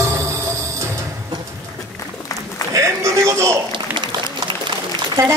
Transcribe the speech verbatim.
演武見事。